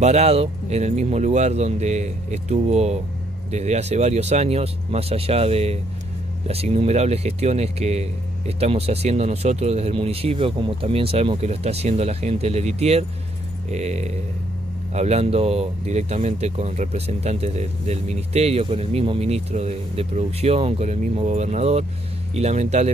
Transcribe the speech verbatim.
parado en el mismo lugar donde estuvo desde hace varios años, más allá de las innumerables gestiones que estamos haciendo nosotros desde el municipio, como también sabemos que lo está haciendo la gente del Lelutier, eh, hablando directamente con representantes de, del ministerio, con el mismo ministro de, de producción, con el mismo gobernador, y lamentablemente